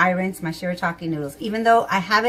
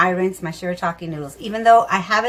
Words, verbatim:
I rinse my shirataki noodles. Even though I haven't